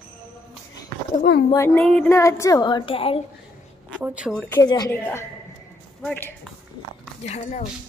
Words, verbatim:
तो मन नहीं इतना अच्छा होटल वो छोड़ के जाने का, बट जाना